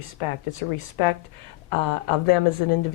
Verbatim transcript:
respect. It's a respect uh, of them as an individual.